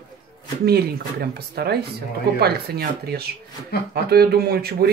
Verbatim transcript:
Меленько прям постарайся, ну, только я... пальцы не отрежь. А то я думаю, чебуреки